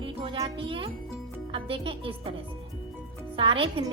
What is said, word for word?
Complete हो जाती है। अब देखें इस तरह से सारे